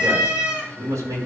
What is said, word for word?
Yes, we must make